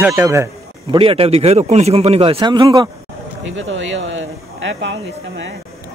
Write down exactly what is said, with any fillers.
Tab है, बढ़िया tab दिखाए तो कौन सी कंपनी का है? सैमसंग का। तो ये ऐप आऊंगी इसका मैं